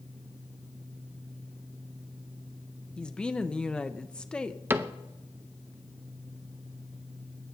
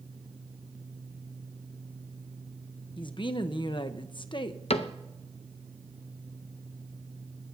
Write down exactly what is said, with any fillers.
He's been in the United States.